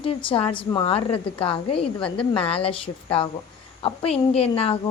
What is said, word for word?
Positive charge மாறுறதுக்காக இது வந்து மேலே ஷிஃப்ட் ஆகும். அப்போ இங்கே என்ன ஆகும்?